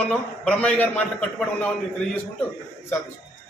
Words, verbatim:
బ్రహ్మయ్య గారి మాటలు కట్టుబడి ఉన్నామని తెలియజేసుకుంటూ సాధిస్తాం.